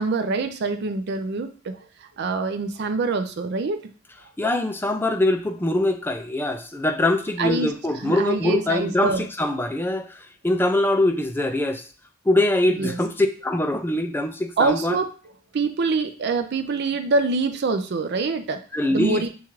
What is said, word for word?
Sambar, right? Sorry to interview. Uh, in Sambar also, right? Yeah, in sambar they will put murungai. Yes, the drumstick will I, they put murungai yes, I murungai saw. drumstick sambar. Yeah, in Tamil Nadu it is there. Yes, today I eat Yes. drumstick sambar only. Drumstick sambar. Also, people eat, uh, people eat the leaves also, right? The The leaf. mori.